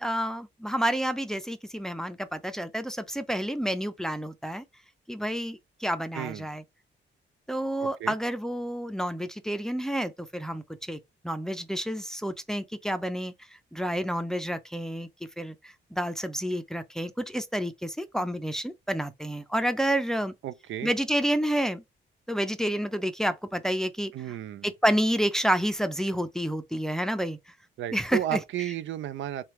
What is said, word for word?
अ, हमारे यहाँ भी जैसे ही किसी मेहमान का पता चलता है तो सबसे पहले मेन्यू प्लान होता है कि भई क्या बनाया हुँ, जाए। तो ओके। अगर वो नॉन वेजिटेरियन है तो फिर हम कुछ एक नॉन-वेज डिशेज़ सोचते हैं कि क्या बने, ड्राई नॉन-वेज रखें कि फिर दाल-सब्ज़ी एक रखें, कुछ इस तरीके से कॉम्बिनेशन बनाते हैं। और अगर ओके। वेजिटेरियन है, तो वेजिटेरियन में तो देखिए आपको पता ही है कि हुँ, एक पनीर, एक शाही सब्ज़ी होती होती है, है ना भई? राइट। तो आपके ये जो मेहमान आत